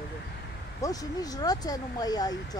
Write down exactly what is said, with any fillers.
Hoje, nicht rotten, um